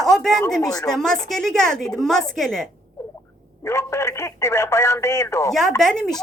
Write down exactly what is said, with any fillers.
O bendim işte. Maskeli geldiydim. Maskeli. Yok erkekti be. Bayan değildi o. Ya benim işte.